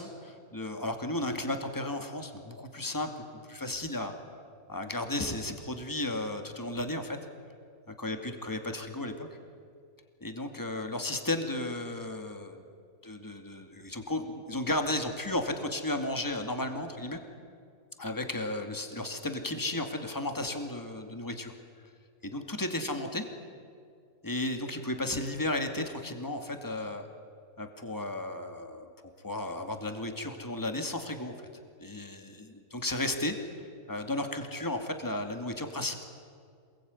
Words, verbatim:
de alors que nous, on a un climat tempéré en France, donc beaucoup plus simple, beaucoup plus facile à, à garder ces, ces produits euh, tout au long de l'année, en fait, quand il n'y avait, avait pas de frigo à l'époque. Et donc, euh, leur système de... de, de, de ils, ont, ils ont gardé, ils ont pu, en fait, continuer à manger euh, normalement, entre guillemets, avec euh, le, leur système de kimchi, en fait, de fermentation de, de nourriture. Et donc, tout était fermenté. Et donc, ils pouvaient passer l'hiver et l'été tranquillement, en fait, euh, pour... Euh, pour pouvoir avoir de la nourriture tout au long de l'année sans frigo, en fait. Et donc c'est resté euh, dans leur culture, en fait, la, la nourriture principale.